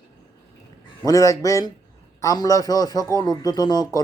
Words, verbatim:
মনে রাখবেন আমলা সহ সকল ঊর্ধ্বতন